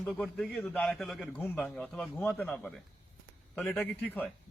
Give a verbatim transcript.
করতে গিয়ে যদি আরেকটা লোকের ঘুম ভাঙে অথবা ঘুমাতে না পারে, তাহলে এটা কি ঠিক হয়?